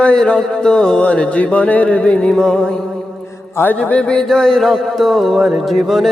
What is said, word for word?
রক্ত আর জীবনের বিনিময়, আসবে বিজয় রক্ত আর জীবনের